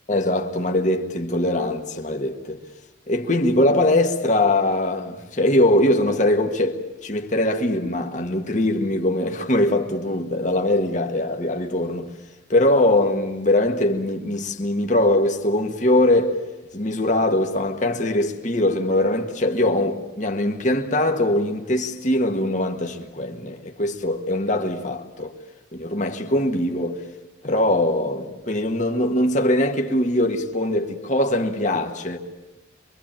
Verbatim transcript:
Esatto, maledette intolleranze, maledette. E quindi con la palestra, cioè io, io sono sarei, con- cioè, ci metterei la firma a nutrirmi come, come hai fatto tu, da- dall'America e al al ritorno. Però mh, veramente mi, mi, mi- mi provoca questo gonfiore smisurato, questa mancanza di respiro, sembra veramente, cioè io ho- mi hanno impiantato l'intestino di un novantacinquenne e questo è un dato di fatto, quindi ormai ci convivo, però quindi non, non- non saprei neanche più io risponderti cosa mi piace.